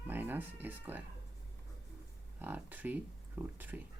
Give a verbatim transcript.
Minus A square R three root three.